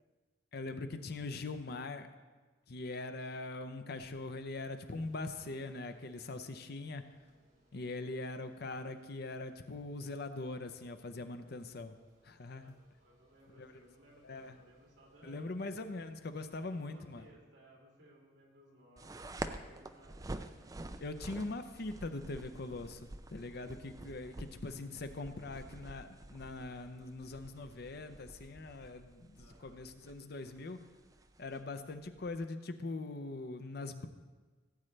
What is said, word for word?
Eu lembro que tinha o Gilmar, que era um cachorro, ele era tipo um bacê, né? Aquele salsichinha. E ele era o cara que era tipo o zelador, assim, eu fazia a manutenção. Eu lembro Lembro disso. disso, eu lembro, É, lembro só eu da, lembro mais ou menos, que eu das gostava muito, mano. fotografias da, do filme, não lembro os nomes, mas. Eu tinha uma fita do T V Colosso, tá ligado? Que, que tipo assim, de você comprar aqui na, na- nos anos noventa assim, na- no começo dos anos dois mil era bastante coisa de tipo, nas